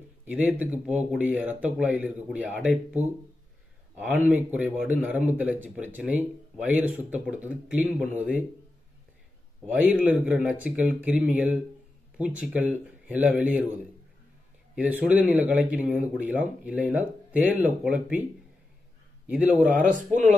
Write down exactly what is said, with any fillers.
இதயத்துக்கு போகக்கூடிய இரத்த குழாயில் இருக்கக்கூடிய அடைப்பு, ஆண்மை குறைபாடு, நரம்பு தளர்ச்சி பிரச்சனை, வயிறு சுத்தப்படுத்துவது, கிளீன் பண்ணுவது, வயிறில் இருக்கிற நச்சுக்கள், கிருமிகள், பூச்சிகள் எல்லாம் வெளியேறுவது. இதை சுடுதண்ணியில் கலக்கி நீங்கள் வந்து குடிக்கலாம். இல்லைன்னா தேனில் குழப்பி இதில் ஒரு அரை ஸ்பூன்